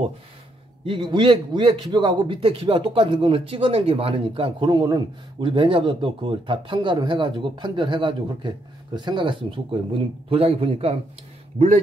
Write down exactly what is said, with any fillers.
이 위에 위에 기벽하고 밑에 기벽하고 똑같은 거는 찍어낸 게 많으니까 그런 거는 우리 매니아보다 그 다 판가름 해가지고 판별해가지고 그렇게 그 생각했으면 좋을 거예요. 뭐냐면 도장이 보니까 물레